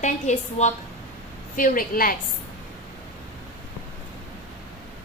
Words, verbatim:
Dentist work feel relaxed.